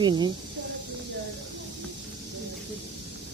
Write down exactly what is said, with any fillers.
ini